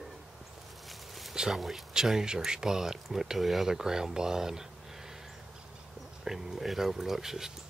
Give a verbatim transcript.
So we changed our spot, went to the other ground blind, and it overlooks this